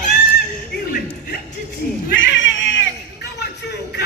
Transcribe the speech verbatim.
Iwe, titi.